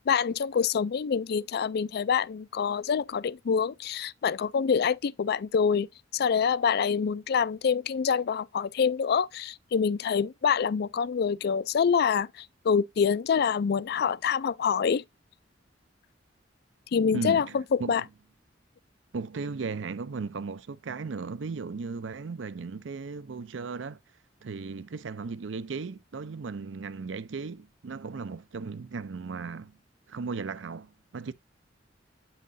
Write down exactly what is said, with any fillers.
Bạn trong cuộc sống ấy, mình thì th mình thấy bạn có rất là có định hướng. Bạn có công việc i tê của bạn rồi, sau đấy là bạn lại muốn làm thêm kinh doanh và học hỏi thêm nữa. Thì mình thấy bạn là một con người, kiểu, rất là cầu tiến, rất là muốn hỏi tham học hỏi ấy. Thì mình rất Ừm, là khâm phục mục bạn. mục tiêu dài hạn của mình còn một số cái nữa, ví dụ như bán về những cái voucher đó, thì cái sản phẩm dịch vụ giải trí đối với mình, ngành giải trí nó cũng là một trong những ngành mà không bao giờ lạc hậu, nó chỉ